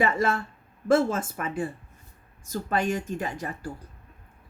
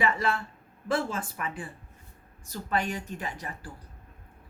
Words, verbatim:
hendaklah berwaspada supaya tidak jatuh.